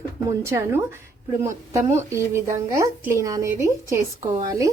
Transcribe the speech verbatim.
ముంచాను. ఇప్పుడు మొత్తము ఈ విధంగా క్లీన్ అనేది చేసుకోవాలి.